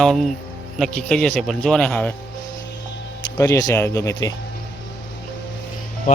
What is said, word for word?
નક્કી કરીએ છીએ, પણ જો ને હવે કરીએ છીએ હવે ગમે તે